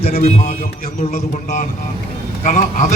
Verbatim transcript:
ജനവിഭാഗം എന്നുള്ളത് കൊണ്ടാണ്. കാരണം അത്